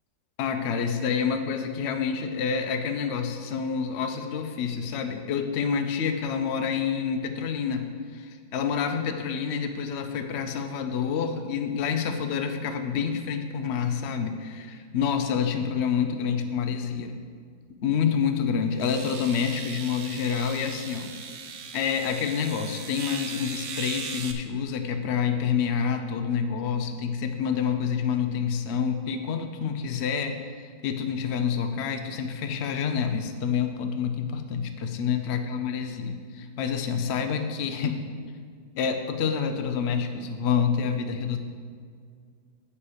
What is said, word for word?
Ah, cara, isso daí é uma coisa que realmente é, é aquele negócio, são os ossos do ofício, sabe? Eu tenho uma tia que ela mora em Petrolina. Ela morava em Petrolina e depois ela foi para Salvador e lá em Salvador ela ficava bem de frente por mar, sabe? Nossa, ela tinha um problema muito grande com maresia. Muito, muito grande. Ela é eletrodoméstico de modo geral e assim, ó. É aquele negócio. Tem umas, uns sprays que a gente usa que é para impermear todo o negócio. Tem que sempre manter uma coisa de manutenção. E quando tu não quiser e tu não estiver nos locais, tu sempre fechar a janela. Isso também é um ponto muito importante para se não entrar aquela maresia. Mas assim, ó, saiba que é, os teus eletrodomésticos vão ter a vida reduzida